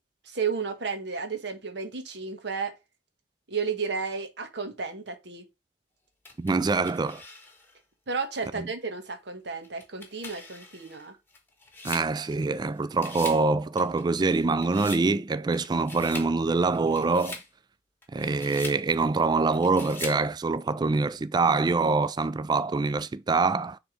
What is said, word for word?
Se uno prende ad esempio venticinque, io gli direi accontentati. Ma certo. Però certa Eh, gente non si accontenta e continua e continua. eh sì, eh, purtroppo, purtroppo così rimangono lì e poi escono fuori nel mondo del lavoro e, e non trovano lavoro perché hai solo fatto l'università. Io ho sempre fatto università